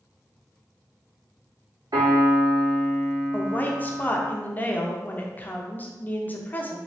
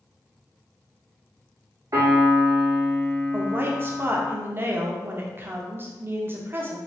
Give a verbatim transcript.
A white spot in the nail when it comes means a present.